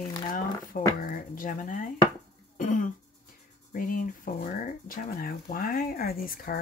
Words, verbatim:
Now for Gemini. Reading for Gemini. Why are these cards